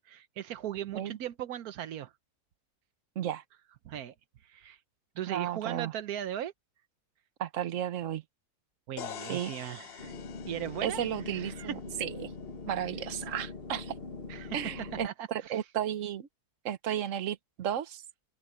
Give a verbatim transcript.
Ese jugué mucho Ok, tiempo cuando salió. ya, Eh, ¿Tú seguís no, jugando hasta pero el día de hoy? hasta el día de hoy. Sí, Buenísima. ¿Y eres buena? ese lo utilizo. Sí, maravillosa. Estoy, estoy, estoy en Elite dos